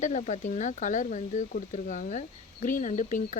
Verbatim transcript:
சென்டரில் பார்த்தீங்கன்னா கலர் வந்து கொடுத்துருக்காங்க க்ரீன் அண்டு பிங்க்